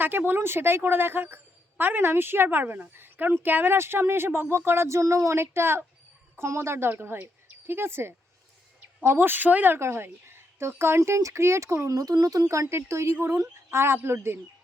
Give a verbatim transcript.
তাকে বলুন সেটাই করে দেখাক। পারবে না, আমি শিওর পারবে না, কারণ ক্যামেরার সামনে এসে বকবক করার জন্য অনেকটা ক্ষমতার দরকার হয়, ঠিক আছে, অবশ্যই দরকার হয়। তো কন্টেন্ট ক্রিয়েট করুন, নতুন নতুন কন্টেন্ট তৈরি করুন আর আপলোড দিন।